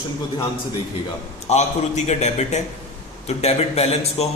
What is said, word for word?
को ध्यान से देखिएगा। आकृति का डेबिट है तो डेबिट बैलेंस को